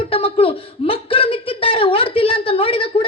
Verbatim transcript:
ಮಕ್ಕಳು ಮಕ್ಕಳು ನಿಂತಿದ್ದಾರೆ, ಓಡ್ತಿಲ್ಲ ಅಂತ ನೋಡಿದ ಕೂಡ